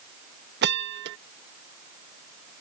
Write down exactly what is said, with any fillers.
(no speech)